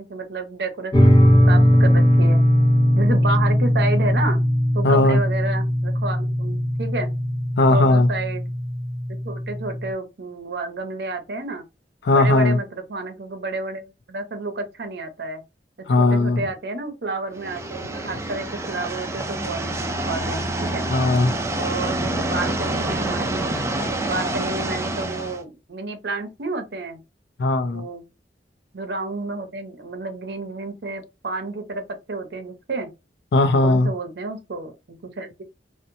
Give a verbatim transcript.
ऐसे मतलब डेकोरेशन हिसाब से कर रखी है। जैसे बाहर की साइड है ना, तो गमले हाँ वगैरह रखवा तुम, ठीक है। हाँ दोनों हाँ साइड छोटे छोटे गमले आते हैं ना, हाँ बड़े बड़े हाँ मत रखवाना, क्योंकि बड़े बड़े बड़ा सा लुक अच्छा नहीं आता है। तो छोटे छोटे हाँ आते हैं ना, वो फ्लावर में आते हैं, उसमें हर तरह के फ्लावर होते हैं, तो वो वाले रखवा देना, ठीक है। हाँ और बालकनी समझ लो, बालकनी में मैंने तो वो मिनी प्लांट्स नहीं होते हैं, हाँ वो जो राउंड में होते हैं, मतलब ग्रीन ग्रीन से पान की तरह पत्ते होते हैं जिसके, हाँ कौन से हाँ बोलते हैं उसको, कुछ ऐसे